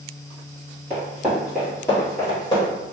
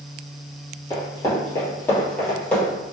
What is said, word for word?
(no speech)